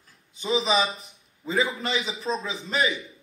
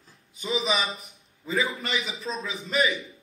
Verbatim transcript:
so that we recognize the progress made